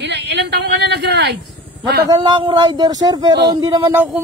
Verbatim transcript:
Ilang, ilang taon ka na nag-ride? Matagal na akong rider, sir, pero oh. hindi naman ako